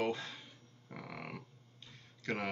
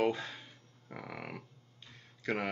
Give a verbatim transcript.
um, gonna